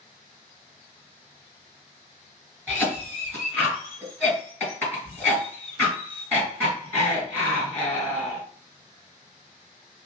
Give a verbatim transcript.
(no speech)